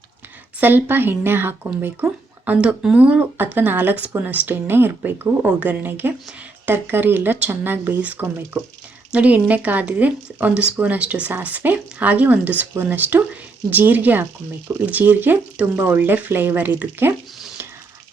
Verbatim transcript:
ಸ್ವಲ್ಪ ಎಣ್ಣೆ ಹಾಕ್ಕೊಬೇಕು. ಒಂದು ಮೂರು ಅಥವಾ ನಾಲ್ಕು ಸ್ಪೂನಷ್ಟು ಎಣ್ಣೆ ಇರಬೇಕು ಒಗ್ಗರಣೆಗೆ. ತರಕಾರಿ ಎಲ್ಲ ಚೆನ್ನಾಗಿ ಬೇಯಿಸ್ಕೊಬೇಕು. ನೋಡಿ ಎಣ್ಣೆ ಕಾದಿದೆ. ಒಂದು ಸ್ಪೂನಷ್ಟು ಸಾಸಿವೆ ಹಾಗೆ ಒಂದು ಸ್ಪೂನಷ್ಟು ಜೀರಿಗೆ ಹಾಕ್ಕೊಬೇಕು. ಈ ಜೀರಿಗೆ ತುಂಬ ಒಳ್ಳೆ ಫ್ಲೇವರ್ ಇದಕ್ಕೆ.